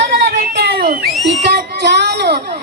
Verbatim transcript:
పెట్టారు. ఇక చాలు.